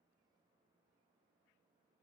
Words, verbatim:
(no speech)